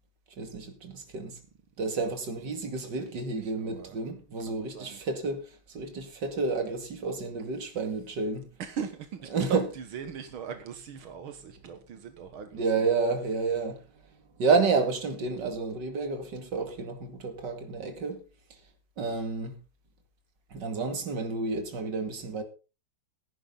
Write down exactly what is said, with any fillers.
Ich weiß nicht, ob du das kennst. Da ist ja einfach so ein riesiges Wildgehege mit drin, wo so richtig fette, so richtig fette, aggressiv aussehende Wildschweine chillen. Ich glaube, die sehen nicht nur aggressiv aus, ich glaube, die sind auch aggressiv. Ja, ja, ja, ja. Ja, nee, aber stimmt, den, also Rehberger auf jeden Fall auch hier noch ein guter Park in der Ecke. Ähm, ansonsten, wenn du jetzt mal wieder ein bisschen weiter